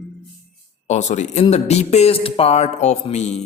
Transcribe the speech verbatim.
oh sorry, in the deepest part of me.